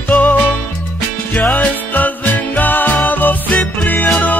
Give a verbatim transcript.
Ya estás vengado, Cipriano.